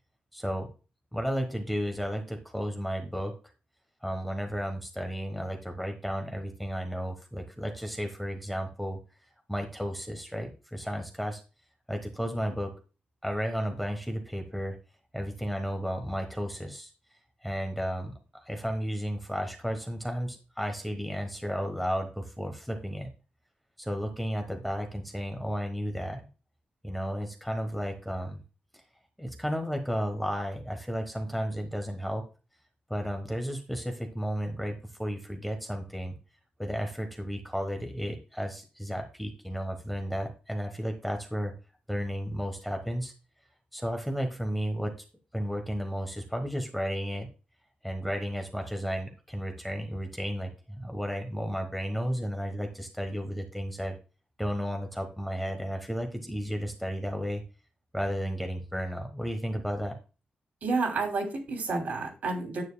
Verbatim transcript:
So what I like to do is I like to close my book um, whenever I'm studying. I like to write down everything I know. f- Like let's just say, for example, mitosis, right? For science class, I like to close my book. I write on a blank sheet of paper everything I know about mitosis. And um, if I'm using flashcards, sometimes I say the answer out loud before flipping it. So looking at the back and saying, "Oh, I knew that," you know, it's kind of like um, it's kind of like a lie. I feel like sometimes it doesn't help, but um, there's a specific moment right before you forget something where the effort to recall it, it as is at peak. You know, I've learned that, and I feel like that's where learning most happens. So I feel like for me, what's been working the most is probably just writing it and writing as much as I can return retain, like what I what my brain knows, and then I like to study over the things I don't know on the top of my head, and I feel like it's easier to study that way rather than getting burnout. What do you think about that? Yeah, I like that you said that. And there